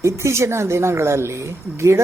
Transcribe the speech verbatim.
ಇತ್ತೀಚಿನ ದಿನಗಳಲ್ಲಿ ಗಿಡ